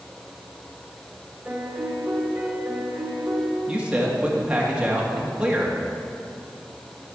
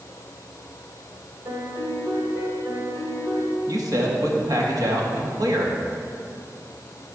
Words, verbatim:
You said put the package out in the clear.